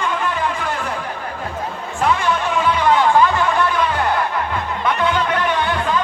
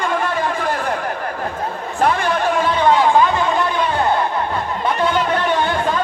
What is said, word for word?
சாமி